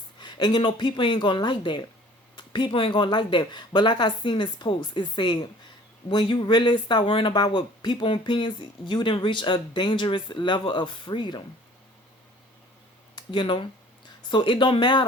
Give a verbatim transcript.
And you know, people ain't gonna like that. People ain't gonna like that. But like I seen this post, it said, when you really start worrying about what people's opinions, you didn't reach a dangerous level of freedom. You know? So it don't matter